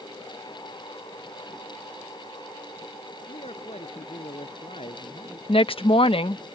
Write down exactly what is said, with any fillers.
Next morning,